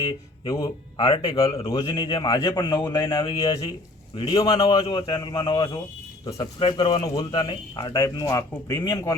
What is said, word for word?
એવું આર્ટિકલ રોજની જેમ આજે પણ નવું લઈને આવી ગયા છીએ. વિડીયોમાં નવા છો, ચેનલમાં નવા છો તો સબસ્ક્રાઈબ કરવાનું ભૂલતા નહીં. આ ટાઈપનું આખું પ્રીમિયમ ક્વોલિટી